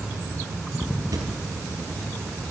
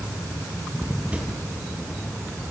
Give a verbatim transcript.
(no speech)